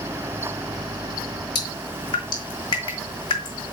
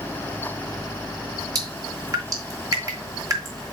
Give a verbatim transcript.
(no speech)